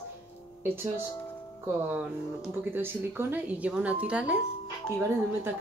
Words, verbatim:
hechos con un poquito de silicona y lleva una tira L E D y van en un metal